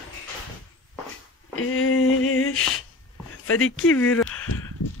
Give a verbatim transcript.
ايش فدي كبيرة